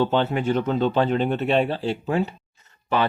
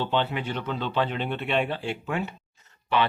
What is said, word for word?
दो पाँच में जीरो पॉइंट दो पाँच जोड़ेंगे तो क्या आएगा, एक पॉइंट पाँच